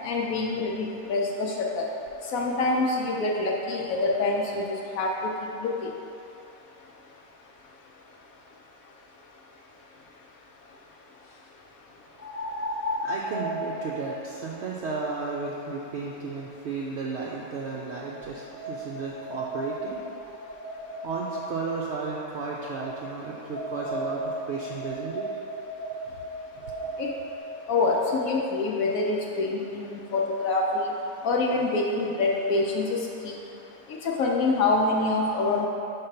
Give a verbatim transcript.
and being ready to press the shutter. Sometimes you get lucky, other times you just have to keep looking. I can relate to that. Sometimes uh, I will be painting and feel the light, the light just isn't cooperating. All these colors aren't quite right, you know, it requires a lot of patience, doesn't it? It, oh, absolutely, whether it's painting, photography, or even baking bread, patience is key. It's a funny how many of our